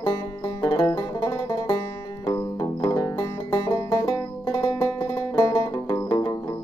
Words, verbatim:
(no speech)